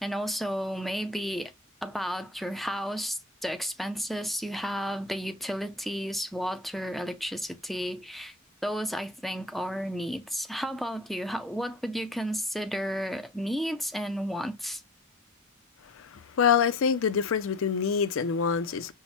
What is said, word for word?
and also maybe about your house, the expenses you have, the utilities, water, electricity. Those I think are needs. How about you? How, what would you consider needs and wants? Well, I think the difference between needs and wants is